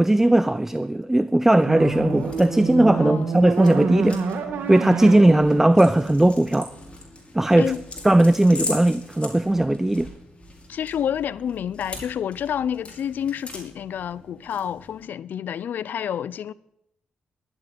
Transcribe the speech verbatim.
基金会好一些，我觉得，因为股票你还是得选股嘛，但基金的话可能相对风险会低一点，因为它基金里它们囊括了很很多股票，然后还有专门的经理去管理，可能会风险会低一点。其实我有点不明白，就是我知道那个基金是比那个股票风险低的，因为它有经